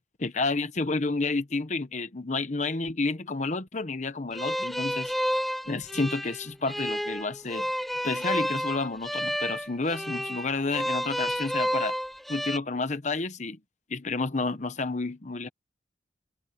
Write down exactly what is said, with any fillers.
que cada día se vuelve un día distinto y eh, no hay, no hay ni cliente como el otro, ni día como el otro. Entonces, eh, siento que eso es parte de lo que lo hace especial y que no se vuelva monótono. Pero sin duda, sin, sin lugar a duda, en otra ocasión será para discutirlo con más detalles y, y esperemos no, no sea muy, muy lejos.